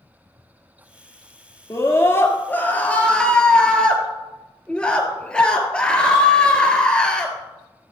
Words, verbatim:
(no speech)